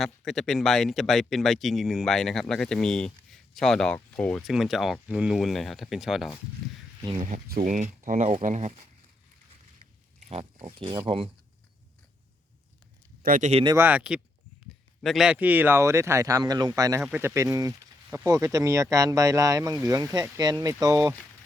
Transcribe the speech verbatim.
ครับก็จะเป็นใบนี้จะใบเป็นใบจริงอีกหนึ่งใบนะครับแล้วก็จะมีช่อดอกโผล่ซึ่งมันจะออกนูนๆเลยครับถ้าเป็นช่อดอกนี่นะครับสูงเท่าหน้าอกแล้วนะครับครับโอเคครับผมก็จะเห็นได้ว่าคลิปแรกๆที่เราได้ถ่ายทำกันลงไปนะครับก็จะเป็นข้าวโพดก็จะมีอาการใบลายมั่งเหลืองแค่แกนไม่โต